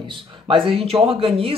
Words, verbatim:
isso. Mas a gente organiza